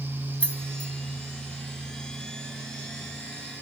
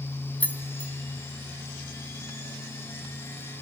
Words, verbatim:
(no speech)